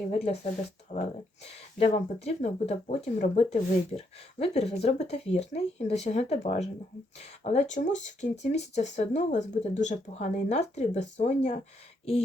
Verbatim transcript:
і ви для себе ставили, де вам потрібно буде потім робити вибір. Вибір ви зробите вірний і досягнете бажаного. Але чомусь в кінці місяця все одно у вас буде дуже поганий настрій, безсоння і